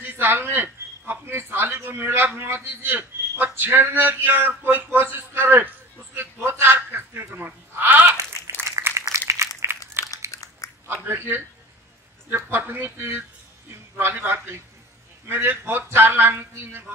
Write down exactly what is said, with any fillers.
इस साल में अपनी साली को मेला घुमा दीजिए और छेड़ने की कोई कोशिश करे उसके दो चार खस्ते कमा दीजिए। अब देखिए ये पत्नी की वाली बात कही थी, मेरी एक बहुत चार लानी थी।